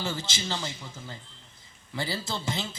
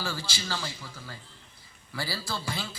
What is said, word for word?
విచ్ఛిన్నమైపోతున్నాయి. మరి ఎంతో భయంకర